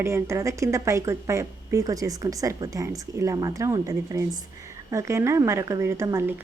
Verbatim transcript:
Ready అయిన తర్వాత కింద పైకి పై పీకో చేసుకుంటే సరిపోతుంది హ్యాండ్స్కి. ఇలా మాత్రం ఉంటుంది ఫ్రెండ్స్. ఓకేనా, మరొక వీడియోతో మళ్ళీ